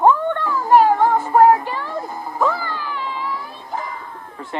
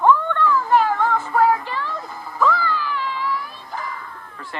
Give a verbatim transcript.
Hold on there, little square dude. Wait!